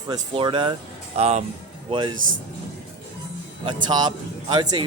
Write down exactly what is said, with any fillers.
Florida um, was a top, I would say